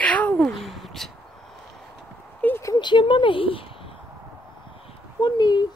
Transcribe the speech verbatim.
cold. You come to your mummy. Mummy.